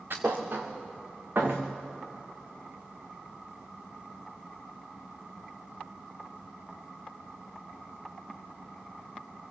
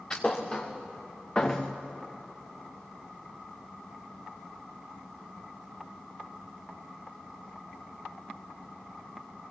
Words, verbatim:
(no speech)